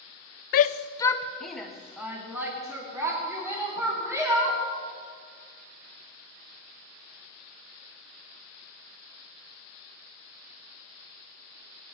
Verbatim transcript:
Mister Penis, I'd like to wrap you in a burrito!